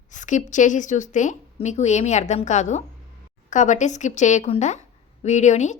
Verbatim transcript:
Skip చేసి చూస్తే మీకు ఏమీ అర్థం కాదు. కాబట్టి స్కిప్ చేయకుండా వీడియోని